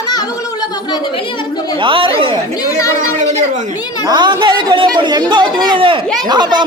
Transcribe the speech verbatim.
அவங்கள உள்ள போறாங்க வெளிய வர சொல்லு யாரு நீ நாங்க வெளிய வருவாங்க நாங்க வெளிய போறோம் எங்க தூங்குது